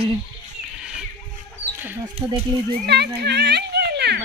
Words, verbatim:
रास्ता देख लीजिए।